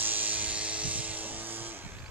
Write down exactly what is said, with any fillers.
(no speech)